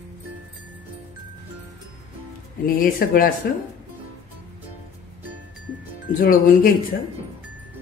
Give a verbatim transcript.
आणि हे सगळं असं जुळवून घ्यायचं.